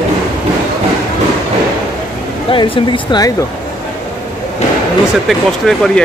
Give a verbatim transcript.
ସେମିତି କିଛି ନାହିଁ ତ ମୁଁ ସେତେ କଷ୍ଟରେ କରି